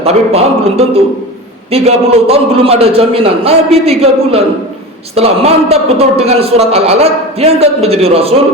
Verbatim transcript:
Tapi paham belum tentu. tiga puluh tahun belum ada jaminan. Nabi tiga bulan. Setelah mantap betul dengan surat Al-Alaq, diangkat menjadi Rasul.